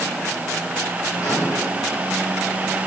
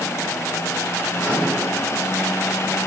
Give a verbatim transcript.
(no speech)